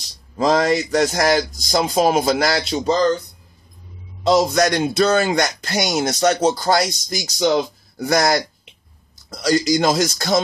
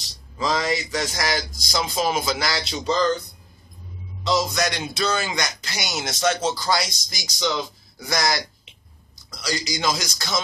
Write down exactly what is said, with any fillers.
right, that's had some form of a natural birth, of that enduring that pain. It's like what Christ speaks of, that, you know, his coming.